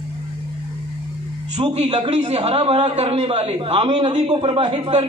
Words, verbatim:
सूखी लकड़ी से हरा भरा करने वाले, आमी नदी को प्रवाहित कर